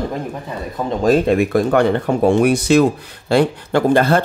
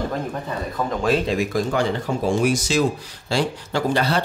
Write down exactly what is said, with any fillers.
Có nhiều khách hàng lại không đồng ý, tại vì những con này nó không còn nguyên siêu đấy, nó cũng đã hết